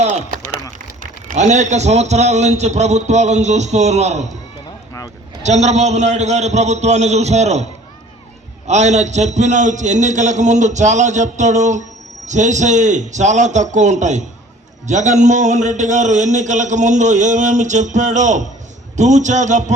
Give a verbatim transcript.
అనేక సంవత్సరాల నుంచి ప్రభుత్వాలను చూస్తూ ఉన్నారు. చంద్రబాబు నాయుడు గారి ప్రభుత్వాన్ని చూశారు. ఆయన చెప్పిన ఎన్నికలకు ముందు చాలా చెప్తాడు, చేసేవి చాలా తక్కువ ఉంటాయి. జగన్మోహన్ రెడ్డి గారు ఎన్నికలకు ముందు ఏమేమి చెప్పాడో తూచా తప్ప